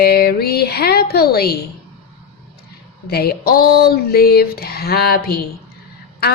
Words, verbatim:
very happily. They all lived happy